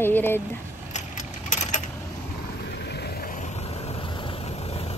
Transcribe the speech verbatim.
Hated.